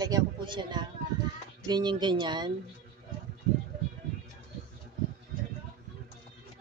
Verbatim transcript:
Lagyan ko po siya na ganyan-ganyan.